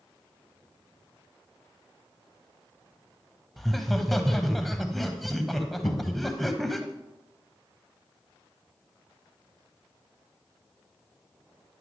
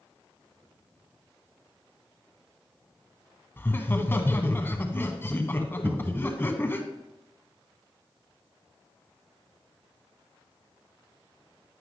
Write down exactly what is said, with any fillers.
(no speech)